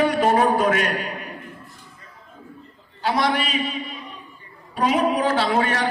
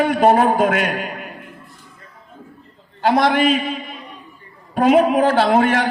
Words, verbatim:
দলৰ দৰে আমাৰ এই প্ৰমোদ বড়ো ডাঙৰীয়াৰ